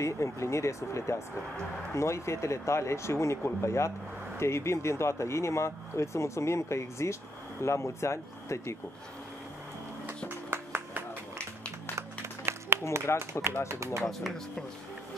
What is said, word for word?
împlinire sufletească. Noi, fetele tale și unicul băiat, te iubim din toată inima, îți mulțumim că existi. La mulți ani, tăticu. Cu mult drag, copilașii dumneavoastră.